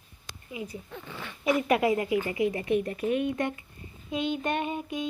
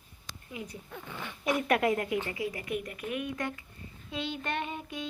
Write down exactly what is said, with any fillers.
এই যে এদিক তাকাই দেখ, এই দেখ, এই দেখ, এই দেখ, এই দেখ, এই দেখ, এই